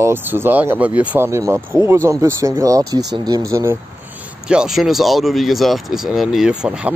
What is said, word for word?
zu sagen, aber wir fahren den mal Probe so ein bisschen gratis in dem Sinne. Ja, schönes Auto, wie gesagt, ist in der Nähe von Hamburg.